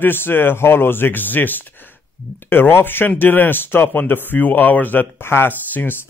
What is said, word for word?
These uh, hollows exist. Eruption didn't stop on the few hours that passed since